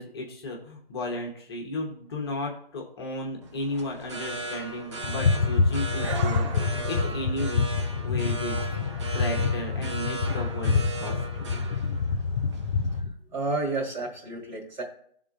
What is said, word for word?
it's uh, voluntary. You do not own anyone understanding, but choosing to show it anyway with character and make the world softer. Uh, yes, absolutely, exact.